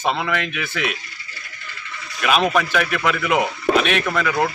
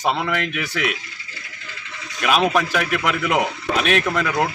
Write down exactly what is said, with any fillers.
సమన్వయం చేసి గ్రామ పంచాయతీ పరిధిలో అనేకమైన రోడ్లు